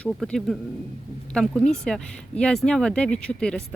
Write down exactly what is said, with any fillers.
Потрібна там комісія, я зняла дев'ять чотириста.